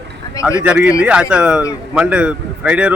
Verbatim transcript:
అది జరిగింది. అయితే మళ్ళీ ఫ్రైడే